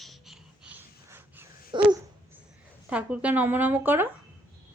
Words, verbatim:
ঠাকুরকে নমো নমো করো।